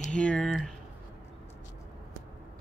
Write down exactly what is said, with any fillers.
here.